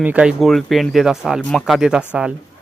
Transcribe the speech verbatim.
तुम्ही काही gold paint देत असाल, मका देत असाल